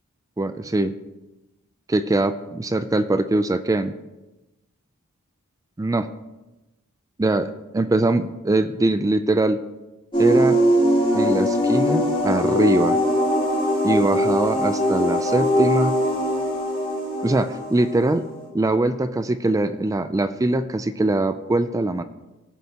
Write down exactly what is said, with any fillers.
Gua- Sí, que queda cerca del Parque Usaquén. No, ya empezamos, eh, di- literal, era en la esquina arriba y bajaba hasta la séptima. O sea, literal, la vuelta casi que le- la, la fila casi que le da vuelta a la mano.